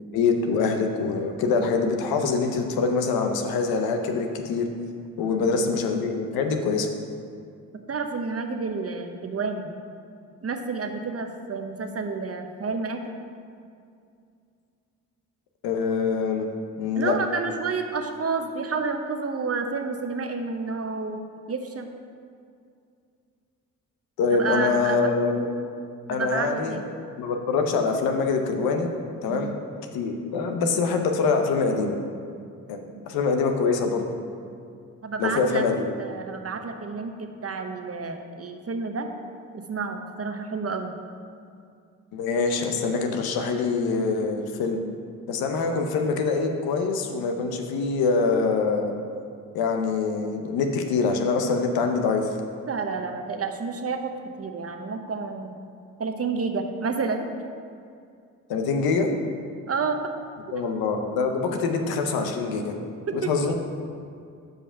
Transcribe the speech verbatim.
البيت واهلك وكده. الحاجات دي بتحافظ ان انت تتفرجي مثلا على مسرحيه زي العيال كبرت كتير ومدرسه المشاغبين، الحاجات دي كويسه. طب تعرف إن ماجد ال- الكدواني مثل قبل كده في مسلسل خيال مآتة؟ أه... اللي هما لا. كانوا شوية أشخاص بيحاولوا ينقذوا فيلم سينمائي من إنه يفشل. طيب أبقى أبقى انا أبقى انا يعني أبعتهولك. ما بتفرجش على افلام ماجد الكدواني تمام كتير، أه، بس بحب اتفرج على الافلام القديمه، يعني الافلام القديمه كويسه برضه هبقى لو في افلام أبعتلك قديمه. هبقى أبعتلك اللينك بتاع ال- الفيلم ده، اسمعه بصراحة حلو أوي. ماشي، استناك ترشحي لي آه، الفيلم، بس اهم حاجه يكون فيلم كده ايه كويس وما يكونش فيه آه، يعني نت كتير عشان انا اصلا النت عندي ضعيف. لا لا لا ما تقلقش، مش هياخد كتير، يعني ممكن ثلاثين جيجا مثلا. ثلاثين جيجا؟ اه. يا والله ده ده باقة النت خمسة وعشرين جيجا، انتوا بتهزروا.